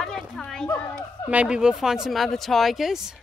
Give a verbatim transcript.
Other tigers. Maybe we'll find some other tigers.